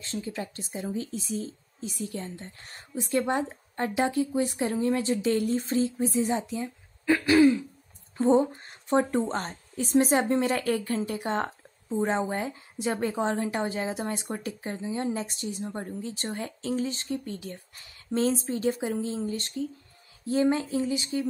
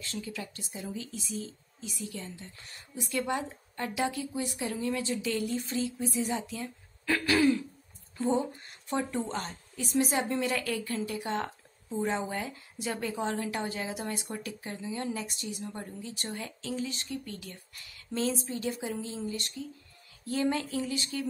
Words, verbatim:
Action की practice करूँगी इसी इसी के अंदर। उसके बाद अड्डा की क्विज़ करूँगी मैं, जो डेली फ्री क्विजेज आती हैं वो फॉर टू आवर। इसमें से अभी मेरा एक घंटे का पूरा हुआ है, जब एक और घंटा हो जाएगा तो मैं इसको टिक कर दूंगी और नेक्स्ट चीज़ में पढ़ूंगी जो है इंग्लिश की पीडीएफ। मेंस पीडीएफ करूंगी इंग्लिश की। ये मैं इंग्लिश की